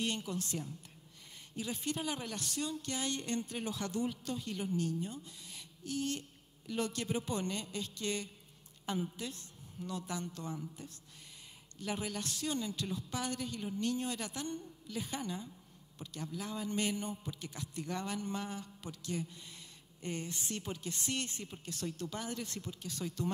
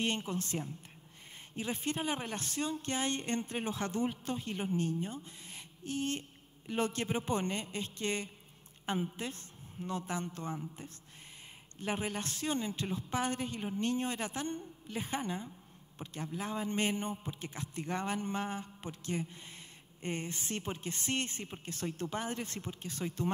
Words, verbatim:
inconsciente. Y refiere a la relación que hay entre los adultos y los niños, y lo que propone es que antes, no tanto antes, la relación entre los padres y los niños era tan lejana, porque hablaban menos, porque castigaban más, porque eh, sí, porque sí, sí, porque soy tu padre, sí, porque soy tu madre.